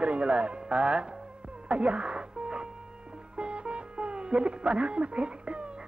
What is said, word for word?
ஐயா எதுக்கு பணம் பேசிட்டு